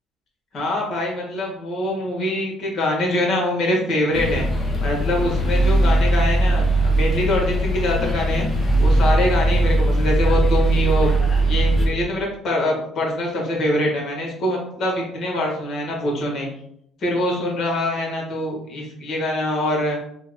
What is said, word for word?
हाँ भाई, मतलब वो मूवी के गाने जो है ना वो मेरे फेवरेट हैं। मतलब उसमें जो गाने गाए हैं ना, मेनली तो अरिजीत सिंह के ज्यादातर गाने हैं, वो सारे गाने ही मेरे को पसंद है। जैसे वो तुम ही हो, ये ये तो मेरा पर्सनल सबसे फेवरेट है। मैंने इसको मतलब इतने बार सुना है ना, पूछो नहीं। फिर वो सुन रहा है ना तू, इस ये गाना, और